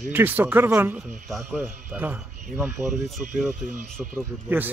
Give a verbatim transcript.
čistokrvan. Tako je, tako. Da. Imam porodicu u Pirotu, imam suprugu, dvoje.